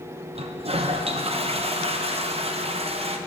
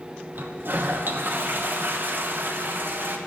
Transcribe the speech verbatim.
(no speech)